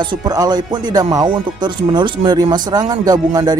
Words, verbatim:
Super Aloy pun tidak mau untuk terus-menerus menerima serangan gabungan dari